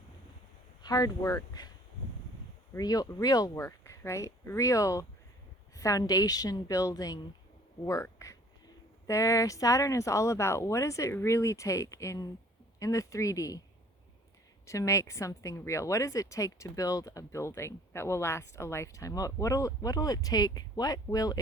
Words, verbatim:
hard work, real, real work, right? Real foundation building work. Their Saturn is all about what does it really take in, in the three D to make something real? What does it take to build a building that will last a lifetime? What what'll what'll it take? What will it